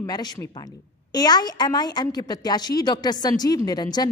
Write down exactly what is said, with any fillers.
मैं रश्मि पांडे। ए I am I am के प्रत्याशी डॉक्टर संजीव निरंजन